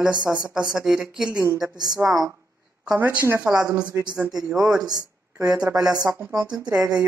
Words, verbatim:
Olha só essa passadeira, que linda, pessoal. Como eu tinha falado nos vídeos anteriores, que eu ia trabalhar só com pronta entrega, e